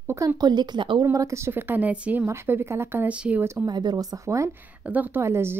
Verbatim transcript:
وكنقول لك لاول مره كتشوفي قناتي، مرحبا بك على قناه شهيوات ام عبير وصفوان. ضغطوا على